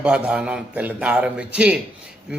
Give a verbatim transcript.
கர்ப்பதானம் ஆரம்பித்து